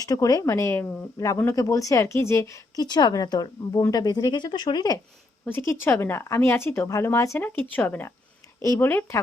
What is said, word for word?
কষ্ট করে মানে লাবণ্যকে বলছে আর কি যে কিচ্ছু হবে না, তোর বোমটা বেঁধে রেখেছে তো শরীরে, বলছে কিচ্ছু হবে না, আমি আছি তো, ভালো মা আছে না, কিচ্ছু হবে না, এই বলে